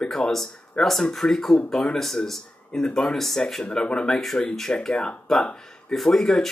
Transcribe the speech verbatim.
because there are some pretty cool bonuses in the bonus section that I want to make sure you check out. But before you go